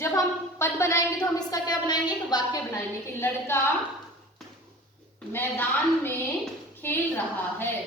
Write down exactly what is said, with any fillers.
जब हम पद बनाएंगे तो हम इसका क्या बनाएंगे, तो वाक्य बनाएंगे कि लड़का मैदान में खेल रहा है।